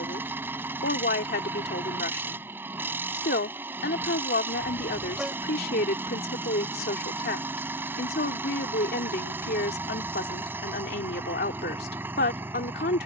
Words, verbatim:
or why it had to be told in Russian. Still, Anna Pavlovna and the others appreciated Prince Hippolyte's social tact in so agreeably ending Pierre's unpleasant and unamiable outburst, but, on the contrary,